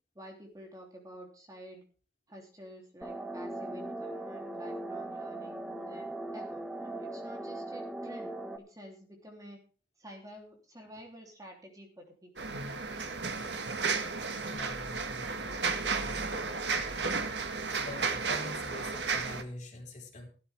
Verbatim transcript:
why people talk about side hustles like passive income and lifelong learning more than ever. And it's not just a trend, it has become a survival, survival strategy for the people. The evidence based evaluation system